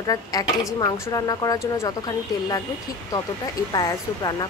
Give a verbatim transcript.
অর্থাৎ এক কেজি মাংস রান্না করার জন্য যতখানি তেল লাগবে ঠিক ততটা এই পায়া স্যুপ রান্না